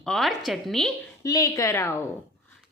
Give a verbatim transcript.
और चटनी लेकर आओ।